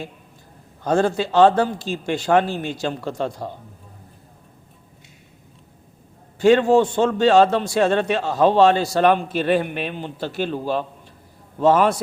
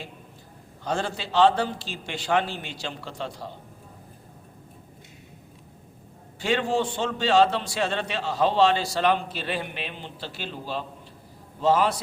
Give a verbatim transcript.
हज़रत आदम की पेशानी में चमकता था। फिर वो सुल्ब आदम से हज़रत हव्वा अलैहिस्सलाम की रहम में मुंतकिल हुआ, वहाँ से